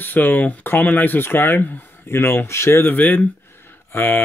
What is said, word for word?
So comment, like, subscribe, you know, share the vid. Uh,